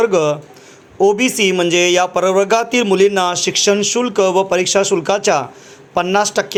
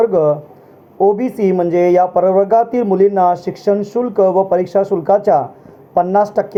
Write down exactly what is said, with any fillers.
वर्ग ओबीसी म्हणजे या प्रवर्गातील मुलींना शिक्षण शुल्क व परीक्षा शुल्काच्या पन्नास टक्के